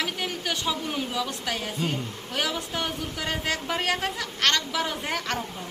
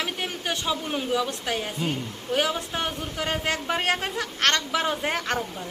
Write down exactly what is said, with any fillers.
আমি তো এমনিতে সব উলঙ্গ অবস্থায় আছি, ওই অবস্থা জোর করে যে একবার ইয়া করছে, আর একবারও যায়, আর একবার